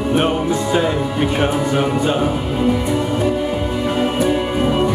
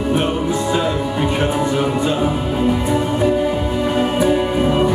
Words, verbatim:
No mistake becomes undone.